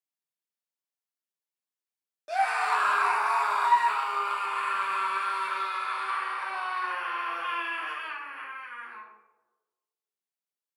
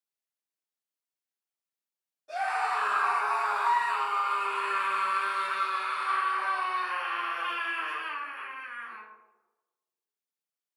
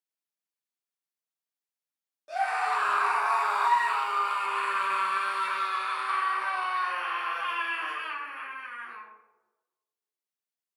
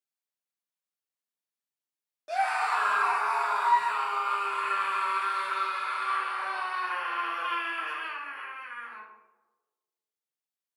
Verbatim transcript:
(no speech)